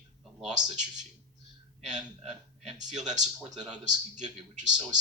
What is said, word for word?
loss that you feel, and uh, and feel that support that others can give you, which is so essential.